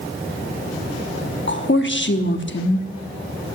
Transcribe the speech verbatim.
Of course she loved him.